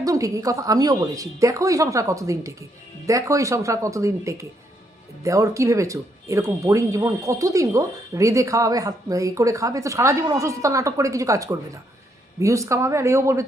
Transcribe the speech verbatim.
একদম ঠিক, এই কথা আমিও বলেছি। দেখো এই সংসার কতদিন টেকে, দেখো এই সংসার কতদিন টেকে। দেওর কী ভেবেছো এরকম বোরিং জীবন কতদিন গো? রেঁধে খাওয়াবে, হাত এ করে খাওয়াবে, তো সারা জীবন অসুস্থতা নাটক করে কিছু কাজ করবে না, ভিউজ কামাবে, আর এও বলবে